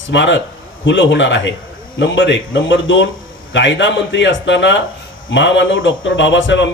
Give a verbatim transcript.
स्मारक खुलं होणार आहे. नंबर एक. नंबर दोन, कायदा मंत्री असताना महामानव डॉक्टर बाबासाहेब